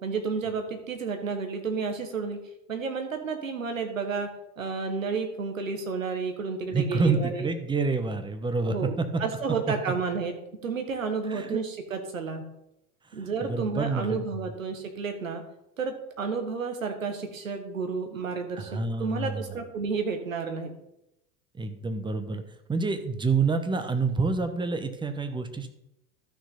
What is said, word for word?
म्हणजे तुमच्या बाबतीत तीच घटना घडली, तुम्ही अशी सोडून दिली. म्हणजे म्हणतात ना, ती म्हण आहेत बघा, अ, "नळी फुंकली सोनारी, इकडून तिकडे गेली वारे." इकडून-तिकडे गेले वारे. बरोबर. हो, असं होता कामा नये. तुम्ही ते अनुभवातून शिकत चला. जर तुम्हा बरोबर म्हटले तुम्ही. अनुभवातून शिकलेत ना, तर अनुभवासारखा शिक्षक, गुरु, मार्गदर्शक तुम्हाला दुसरा हां. कुणीही भेटणार नाही. एकदम बरोबर. म्हणजे जीवनातला अनुभवच आपल्याला इतक्या काही गोष्टी